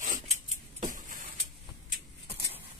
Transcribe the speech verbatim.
(no speech)